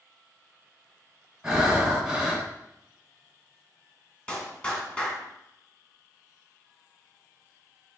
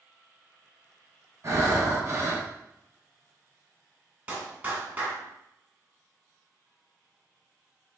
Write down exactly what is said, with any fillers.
(no speech)